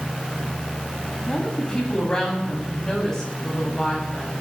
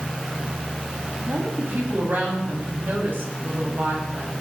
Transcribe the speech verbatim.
None of the people around them noticed the little black